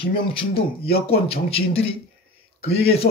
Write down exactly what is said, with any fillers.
김영춘 등 여권 정치인들이 그에게서